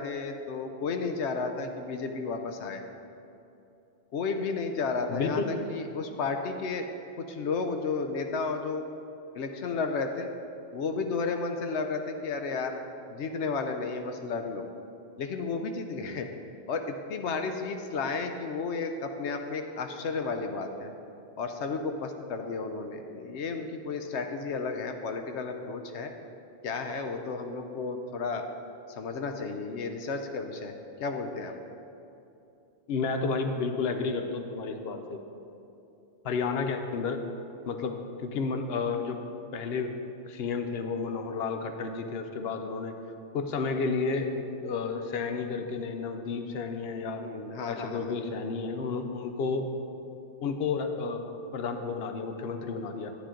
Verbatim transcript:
है तो कोई नहीं चाह रहा था कि बीजेपी वापस आए। कोई भी नहीं चाह रहा था, यहाँ बिल्कुल। तक कि उस पार्टी के कुछ लोग जो नेता और जो इलेक्शन लड़ रहे थे, वो भी दोहरे मन से लड़ रहे थे कि अरे यार, जीतने वाले नहीं है, बस लड़ लो। लेकिन वो भी जीत गए और इतनी भारी सीट्स लाए कि वो एक अपने आप में एक आश्चर्य वाली बात है। और सभी को पस्त कर दिया उन्होंने। ये उनकी कोई स्ट्रैटेजी अलग है, पॉलिटिकल अप्रोच है, क्या है वो तो हम लोग को थोड़ा समझना चाहिए, ये रिसर्च का विषय है। क्या बोलते हैं आप? मैं तो भाई बिल्कुल एग्री करता हूँ तुम्हारी इस बात से। हरियाणा के अंदर मतलब क्योंकि मन, अ, जो पहले सीएम थे वो मनोहर लाल खट्टर जी थे। उसके बाद उन्होंने कुछ समय के लिए एक अ, सैनी करके, नहीं नवदीप सैनी है या हम्म, हाँ ऐसे हाँ कोई हाँ। कोई सैनी है, उन, उनको उनको अ, प्रधान वो बना दिया, मुख्यमंत्री बना दिया।